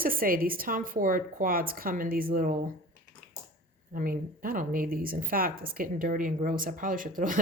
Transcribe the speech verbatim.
to say, these Tom Ford quads come in these little, I mean, I don't need these. In fact, it's getting dirty and gross. I probably should throw